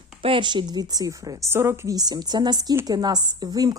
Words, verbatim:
Перші дві цифри, сорок вісім, це наскільки нас вимкнуть